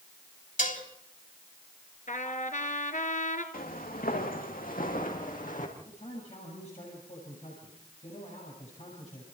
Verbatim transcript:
Time challenge starting for Kentucky. Middle Alec is concentrating.